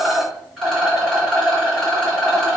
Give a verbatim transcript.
(no speech)